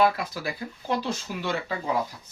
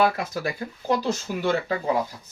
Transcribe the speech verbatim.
কাজটা দেখেন কত সুন্দর একটা গলা থাকছে।